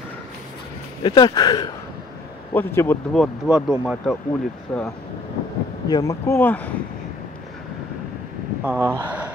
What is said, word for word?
Итак, вот эти вот два, два дома. Это улица Ермакова. А